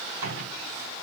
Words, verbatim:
(no speech)